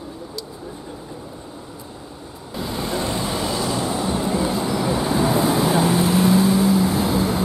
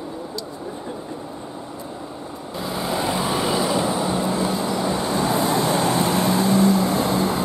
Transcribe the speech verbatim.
(no speech)